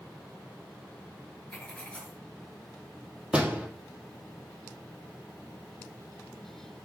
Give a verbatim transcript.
(no speech)